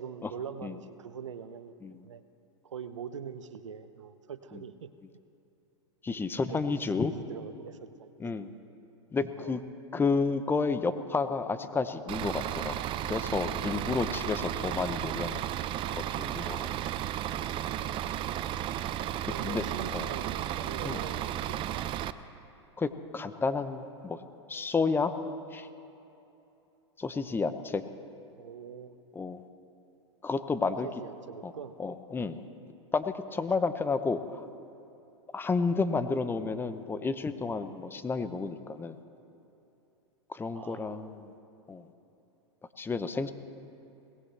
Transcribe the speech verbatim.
좀 어 놀란 건 음. 그분의 영향이기 음. 때문에 거의 모든 음식에 어 설탕이 음 음. 히히 설탕이죠. 많이 들어갔었죠. 음. 근데 그 그거의 여파가 아직까지 있는 것 같더라고요. 그래서 일부러 집에서 더 많이 요리하는 것도 있는 것 같아요. 그 근데 어 음. 그 간단한 뭐 소야? 소시지 야채? 오. 어. 그것도 만들기 소시지 야채 어 볶음? 어 음. 만들기 정말 간편하고 한 급 만들어 놓으면은 뭐 일 주일 동안 뭐 신나게 먹으니까는 그런 아. 거랑 어 막 집에서 생